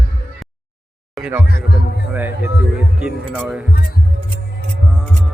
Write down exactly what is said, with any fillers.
พี่น้องก็เป็นอะไรเห็ดอยู่เห็ดกินพี่น้องเลย